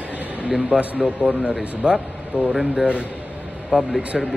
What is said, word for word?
Limbas Law Corner is back to render public service